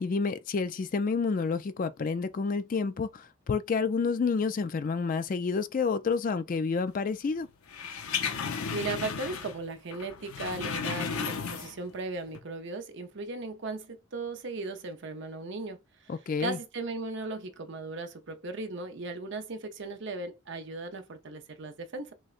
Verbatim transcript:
Y dime, si el sistema inmunológico aprende con el tiempo, ¿por qué algunos niños se enferman más seguidos que otros aunque vivan parecido? Mira, factores como la genética, la edad y la exposición previa a microbios influyen en cuánto seguido se enferman a un niño. Ok, Cada sistema inmunológico madura a su propio ritmo y algunas infecciones leves ayudan a fortalecer las defensas.